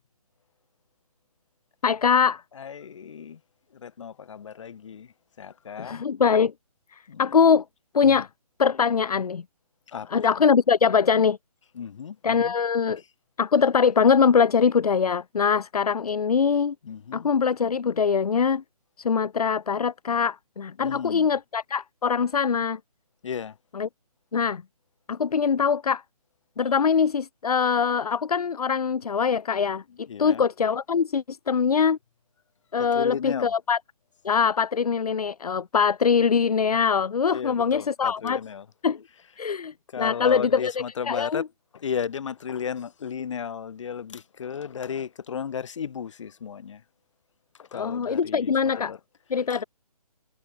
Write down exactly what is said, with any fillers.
Hai Kak, Hai, Retno apa kabar lagi? Sehat kan? baik. Aku punya pertanyaan nih. Apa Ada tuh? aku yang habis baca-baca nih. Mhm, Dan mhm, aku tertarik banget mempelajari budaya. Nah, sekarang ini aku mhm. mempelajari budayanya Sumatera Barat, Kak. Nah, kan aku Hmm, inget Kakak orang sana. iya. Makanya- Nah, aku pingin tahu Kak, terutama ini sis, eh, aku kan orang Jawa ya Kak ya. Itu Iya. kok di Jawa kan sistemnya eh, lebih ke Patrilineal. pat ah, patrilineal, eh, patrilineal. Uh, Iya ngomongnya betul, susah amat. patrilineal. Nah, kalau Kalau di di tempat Sumatera kakak kan, Barat, iya dia matrilineal. Dia lebih ke dari keturunan garis ibu sih semuanya. Kalau oh itu dari kayak gimana Sumatera Kak? Barat. Cerita dong.